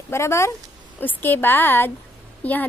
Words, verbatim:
बराबर। उसके बाद यहाँ